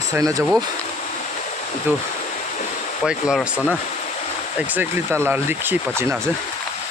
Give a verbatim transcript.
Saina jabo itu white color asa na exactly ta lar likhi pachina ase